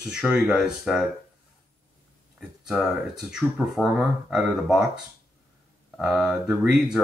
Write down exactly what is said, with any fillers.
to show you guys that it's uh, it's a true performer out of the box. Uh, the reeds are